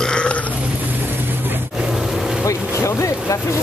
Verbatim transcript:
Wait, you killed it? That's